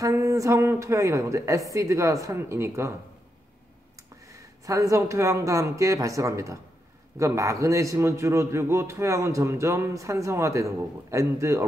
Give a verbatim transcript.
산성토양이라는 거죠. 애시드가 산이니까 산성토양과 함께 발생합니다. 그러니까 마그네슘은 줄어들고 토양은 점점 산성화되는 거고 and